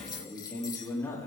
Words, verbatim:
we came to another.